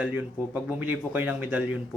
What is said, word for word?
medalyon po. Pag bumili po kayo ng medalyon po,